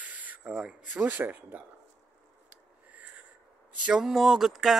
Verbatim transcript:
Ой, слушаешь? Да. Все могут